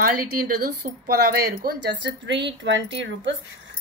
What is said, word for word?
குவாலிட்டின்றதும் சூப்பராகவே இருக்கும். Just three twenty rupees